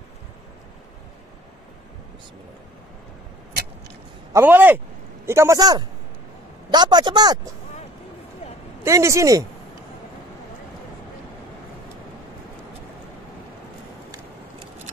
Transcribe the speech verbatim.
Abang boleh? Ikan besar. Dapat cepat. Tin di sini.